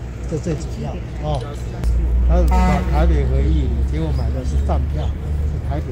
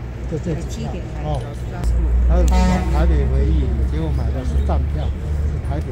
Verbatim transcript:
就这几票哦。他是买台北回忆，结果买的是站票。